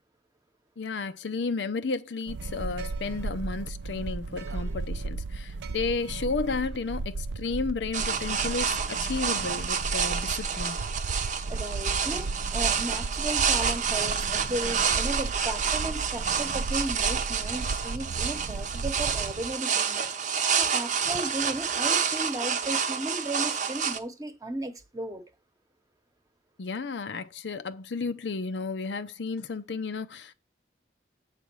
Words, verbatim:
Yeah, actually, memory athletes uh, spend uh, months training for competitions. They show that you know extreme brain potential is achievable with uh, discipline. Right. You know, uh, natural talent helps build, you know, the pattern and structure that will make mind seems, you know, possible for ordinary humans. So after all, you know, I feel like the human brain is still mostly unexplored. Yeah, actually, absolutely. You know, we have seen something. You know,